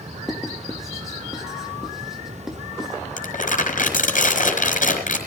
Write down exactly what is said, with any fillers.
(no speech)